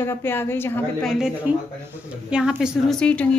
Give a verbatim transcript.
जगह पे आ गई जहाँ पे पहले थी। यहाँ पे शुरू से ही टंगी